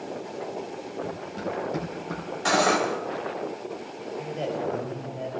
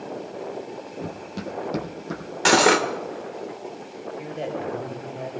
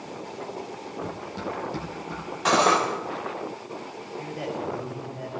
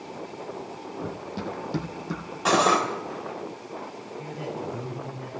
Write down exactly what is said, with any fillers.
Hear that?